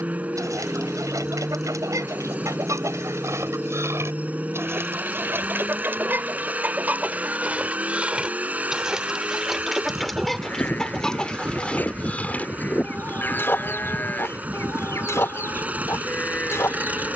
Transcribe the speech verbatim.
(no speech)